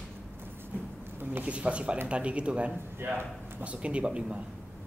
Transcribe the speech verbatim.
memiliki sifat-sifat yang tadi gitu kan? Ya. Masukin di bab lima.